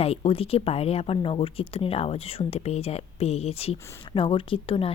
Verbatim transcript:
তাই ওদিকে বাইরে আবার নগর কীর্তনের আওয়াজও শুনতে পেয়ে যায় পেয়ে গেছি। নগর কীর্তন